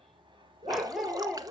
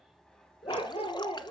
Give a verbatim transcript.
(no speech)